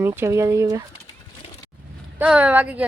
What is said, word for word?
નીચે વ્યા જઈએ તો હવે વાગી ગયા